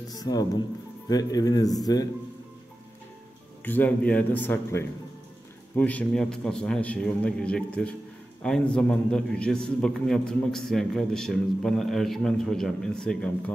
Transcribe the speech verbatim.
alın ve evinizde güzel bir yerde saklayın. Bu işlemi yaptıktan sonra her şey yoluna girecektir. Aynı zamanda ücretsiz bakım yaptırmak isteyen kardeşlerimiz bana Ercüment Hocam Instagram kanalına